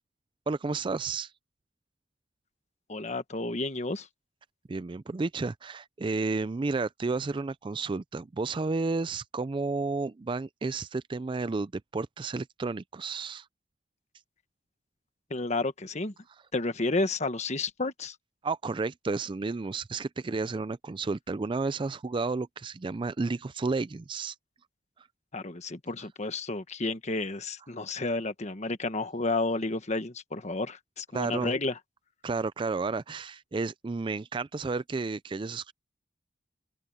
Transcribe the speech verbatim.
Hola, ¿cómo estás? Hola, ¿todo bien? ¿Y vos? Bien, bien, por dicha. Eh, mira, te iba a hacer una consulta. ¿Vos sabés cómo van este tema de los deportes electrónicos? Claro que sí. ¿Te refieres a los esports? Ah, correcto, esos mismos. Es que te quería hacer una consulta. ¿Alguna vez has jugado lo que se llama League of Legends? Claro que sí, por supuesto. ¿Quién que es, no sea de Latinoamérica no ha jugado League of Legends, por favor? Es como una Claro, regla. claro, claro. Ahora, es, me encanta saber que, que hayas escuchado.